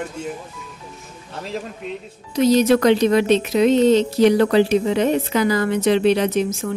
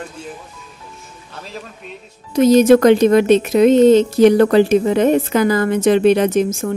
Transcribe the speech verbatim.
तो ये जो कल्टीवेटर देख रहे हो ये एक येलो कल्टीवेटर है, इसका नाम है जरबेरा जेमसन।